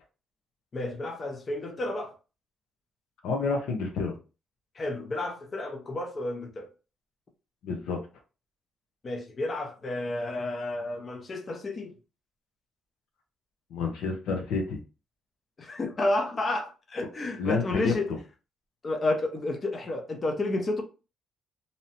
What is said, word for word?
ماشي، بيلعب في في انجلترا بقى. اه بيلعب في انجلترا. حلو، بيلعب في فرقه من الكبار في انجلترا. بالظبط. ماشي، بيلعب في آه، مانشستر سيتي. مانشستر سيتي. ما لا انت تقوليش. جبته. احنا انت قلت لي جنسيته.